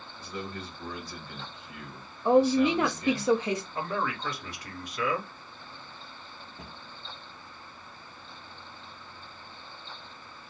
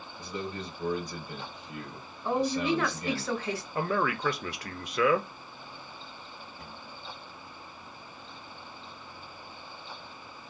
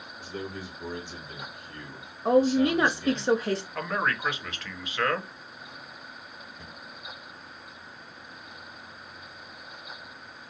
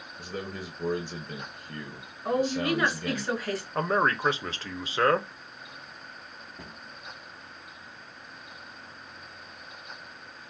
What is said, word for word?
as though his words had been cue. Oh, you need not speak so hastily. A Merry Christmas to you, sir.